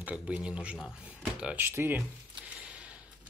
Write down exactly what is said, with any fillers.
как бы и не нужна. Это а четыре.